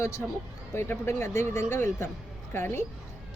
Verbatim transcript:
వచ్చాము, పోయేటప్పుడు ఇంకా అదే విధంగా వెళ్తాం. కానీ